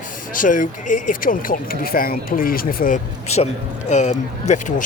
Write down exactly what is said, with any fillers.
So if John Cotton can be found, please, and if uh, some um, reputable